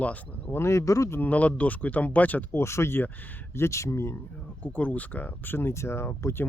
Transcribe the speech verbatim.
Класно. Вони беруть на ладошку і там бачать, о, що є ячмінь, кукурузка, пшениця, потім